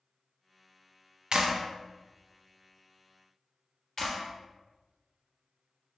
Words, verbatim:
(no speech)